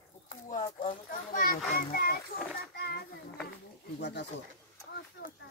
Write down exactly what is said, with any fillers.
Kuat, aku tak